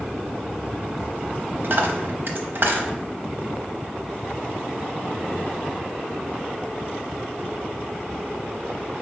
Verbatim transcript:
(no speech)